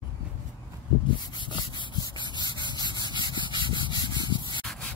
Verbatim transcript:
(no speech)